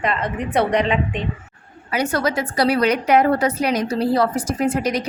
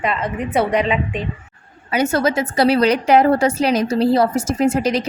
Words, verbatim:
अगदी चवदार लागते आणि सोबतच कमी वेळेत तयार होत असल्याने तुम्ही ही ऑफिस टिफिनसाठी देखील